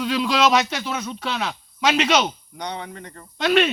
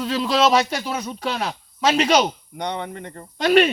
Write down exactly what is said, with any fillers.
দুজন কইও ভাইস্তে তোরা সুদ খাও না, মানবি কেউ? না মানবি না কেউ। মানবি?